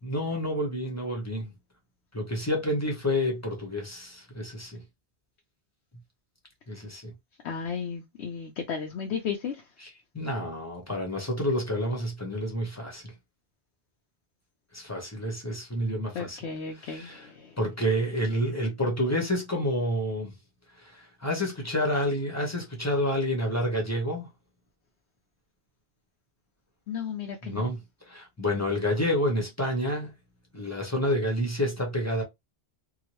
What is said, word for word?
No, no volví, no volví. Lo que sí aprendí fue portugués, ese sí, ese sí. Ay, ¿y qué tal? ¿Es muy difícil? No, para nosotros los que hablamos español es muy fácil. Es fácil, es, es un idioma Ok, fácil. ok. Porque el, el portugués es como... ¿Has escuchar a alguien, has escuchado a alguien hablar gallego? No, mira que no. ¿No? Bueno, el gallego en España, la zona de Galicia está pegada